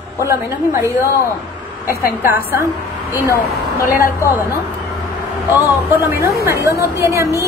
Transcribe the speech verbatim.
por lo menos mi marido está en casa y no, no le da el codo, ¿no? O por lo menos mi marido no tiene amigos.